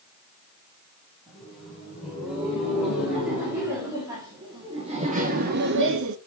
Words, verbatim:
(no speech)